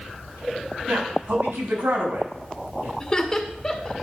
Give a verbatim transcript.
Now, help me keep the crowd away.